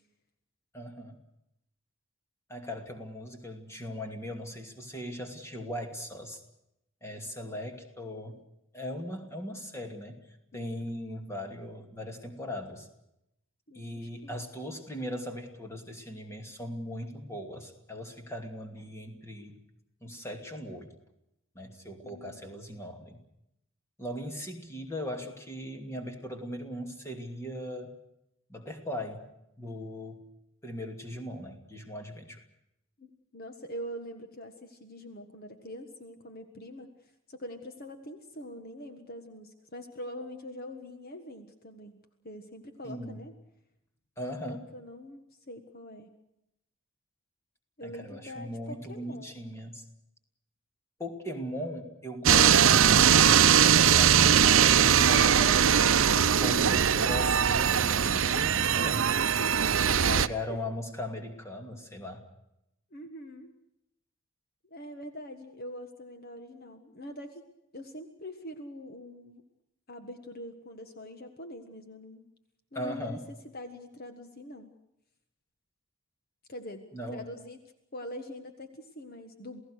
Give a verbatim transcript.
Aham. Ah, cara, tem uma música de um anime, eu não sei se você já assistiu, White Sauce. É Selecto. É uma, é uma série, né? Tem vários, várias temporadas. E as duas primeiras aberturas desse anime são muito boas. Elas ficariam ali entre um sete e um oito, né? Se eu colocasse elas em ordem. Logo em seguida, eu acho que minha abertura número um seria Butterfly, do primeiro Digimon, né? Digimon Adventure. Nossa, eu lembro que eu assisti Digimon quando era criancinha com a minha prima, só que eu nem prestava atenção, eu nem lembro das músicas, mas provavelmente eu já ouvi em evento também, porque sempre coloca, né? Sim. Só que Aham. eu não sei qual é. Eu Ai, cara, eu lembro acho da de muito Pokémon. bonitinhas. Pokémon, eu gosto muito das músicas do Brasil, que pegaram a música americana, sei lá. Uhum. É verdade, eu gosto também da original. Na verdade, eu sempre prefiro o- a abertura quando é só em japonês mesmo. Eu não, não vejo a Aham. necessidade de traduzir, não. Quer dizer, Não. traduzir, tipo, a legenda até que sim, mas du-